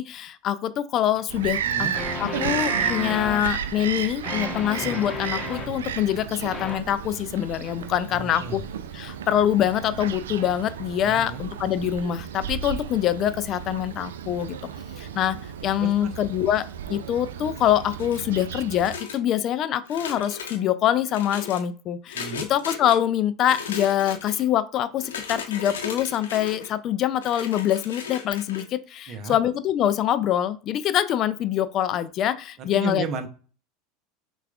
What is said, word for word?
Aku tuh kalau sudah ak aku punya neni, punya pengasuh buat anakku itu untuk menjaga kesehatan mentalku sih sebenarnya, bukan karena aku perlu banget atau butuh banget dia untuk ada di rumah, tapi itu untuk menjaga kesehatan mentalku gitu. Nah, Terus yang Mas? kedua itu tuh kalau aku sudah kerja, itu biasanya kan aku harus video call nih sama suamiku. Mhm. Itu aku selalu minta ja kasih waktu aku sekitar tiga puluh sampai satu jam atau lima belas menit deh paling sedikit, Iya. suamiku tuh nggak usah ngobrol. Jadi kita cuman video call aja, dia Tapi ngeliat diam-diaman?